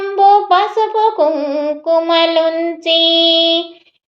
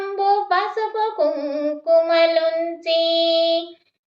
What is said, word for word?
పసుపు కుంకుమలుంచి